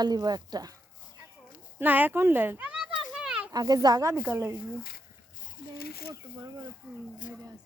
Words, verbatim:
লিব একটা না এখন লে আগে জায়গা দিকা লাগবে দেন কত বড় বড় ফুল ধরে আছে